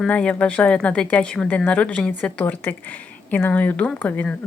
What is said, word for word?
Я вважаю, на дитячому день народження це тортик. І на мою думку, він